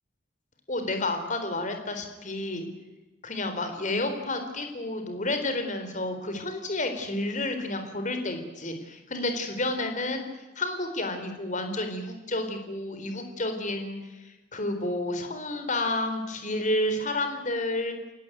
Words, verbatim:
어, 내가 아까도 말했다시피 그냥 막 에어팟 끼고 노래 들으면서 그 현지의 길을 그냥 걸을 때 있지. 근데 주변에는 한국이 아니고 완전 이국적이고 이국적인 그 뭐 성당, 길, 사람들,